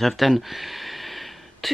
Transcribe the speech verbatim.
I've done